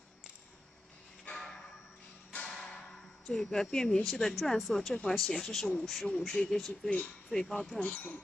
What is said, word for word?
这个变频器的转速这块显示是五十，五十已经是最最高转速。